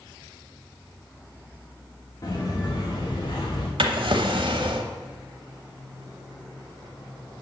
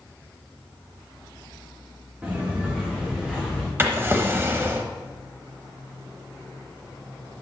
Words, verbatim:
(no speech)